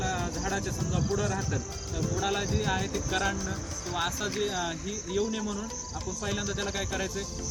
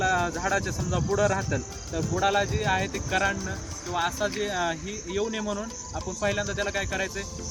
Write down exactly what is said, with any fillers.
झाडाचे समजा बुडं राहतं तर बुडाला जी आहे ती करांडणं किंवा असा जी ही येऊ नये म्हणून आपण पहिल्यांदा त्याला काय करायचं